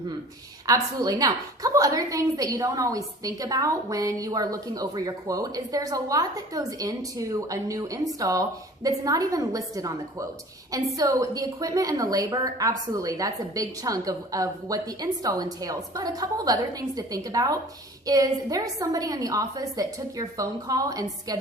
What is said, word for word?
Mm-hmm. Absolutely. Now, a couple other things that you don't always think about when you are looking over your quote is there's a lot that goes into a new install that's not even listed on the quote. And so the equipment and the labor, absolutely, that's a big chunk of, of what the install entails. But a couple of other things to think about is there's somebody in the office that took your phone call and scheduled